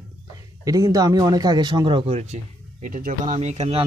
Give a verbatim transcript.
এটা কিন্তু আমি অনেক আগে সংগ্রহ করেছি। এটা যখন আমি এখানে